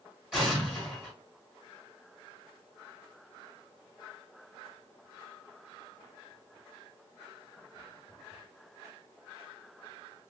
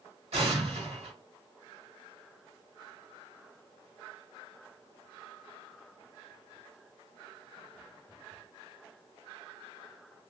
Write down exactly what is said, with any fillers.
(no speech)